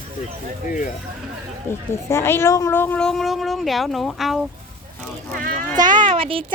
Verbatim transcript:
ปีกผีเสื้อปีกผีเสื้อไอ้ลุงลุงลุงลุงลุงเดี๋ยวหนูเอาจ้าสวัสดี